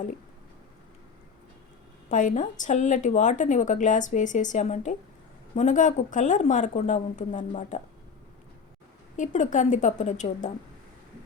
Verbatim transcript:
పైన చల్లటి వాటర్ని ఒక గ్లాస్ వేసేసామంటే మునగాకు కలర్ మారకుండా ఉంటుందన్నమాట. ఇప్పుడు కందిపప్పును చూద్దాం.